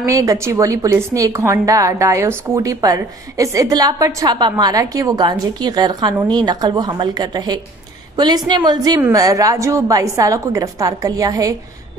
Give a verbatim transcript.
में गच्चीबौली पुलिस ने एक होंडा डायो स्कूटी पर इस इत्तला पर छापा मारा कि वो गांजे की गैर कानूनी नकल व हमल कर रहे। पुलिस ने मुलजिम राजू बाईस साल को गिरफ्तार कर लिया है।